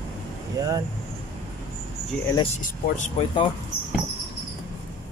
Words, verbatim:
Yan, G L S Sports po ito.